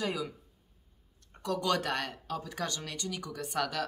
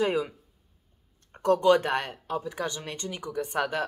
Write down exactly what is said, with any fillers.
Kogoda je, opet kažem, neću nikoga sada